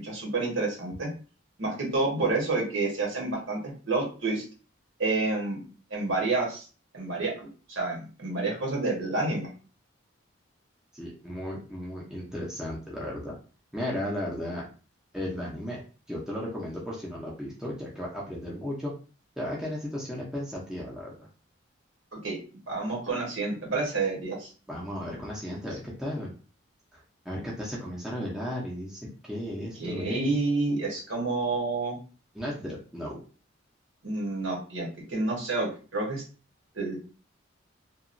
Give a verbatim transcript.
escucha súper interesante. Más que todo por eso de que se hacen bastantes plot twists en, en varias, en varias, o sea, en, en varias cosas del anime. Sí, muy, muy interesante, la verdad. Me agrada, la verdad, el anime. Yo te lo recomiendo por si no lo has visto, ya que vas a aprender mucho. Ya vas a quedar en situaciones pensativas, la verdad. Ok, vamos con la siguiente, ¿te parece, Elías? Vamos a ver con la siguiente, a ver qué tal. A ver qué tal se comienza a revelar y dice que esto Ok, es como... no es Death Note. No, fíjate que no sé, creo que es... el-